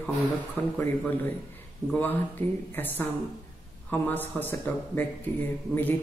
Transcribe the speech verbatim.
সংৰক্ষণ কৰিবলৈ গুৱাহাটীৰ এছাম সমাজ সচেতক ব্যক্তিয়ে মিলি